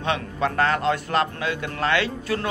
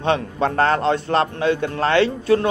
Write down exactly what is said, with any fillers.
hằng bàn đà oi slap nơi cần lái chun